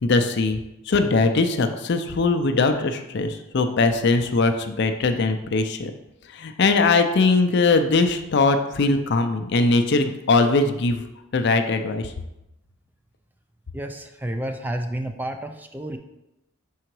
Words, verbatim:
the sea. So that is successful without stress. So patience works better than pressure. And I think uh, this thought feel calming and nature always give the right advice. Yes, rivers has been a part of story.